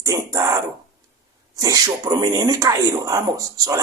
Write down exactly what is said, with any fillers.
Tentaram. Fechou pro menino e caíram lá, moça. Só